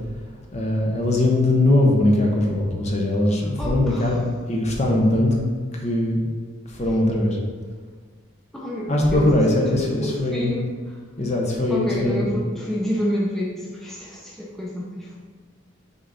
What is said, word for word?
uh, elas iam de novo brincar com o João. Ou seja, elas foram brincar e gostaram tanto que, que foram outra vez. Acho que procurar, isso, isso foi... Exato, isso foi... Ok, eu vou definitivamente ver isso, porque isso deve ser a coisa mais